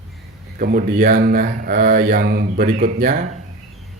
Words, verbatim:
Kemudian uh, yang berikutnya